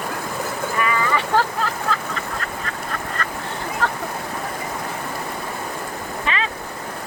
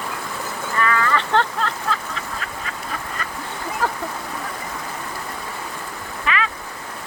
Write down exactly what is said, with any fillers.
Ah. Ha?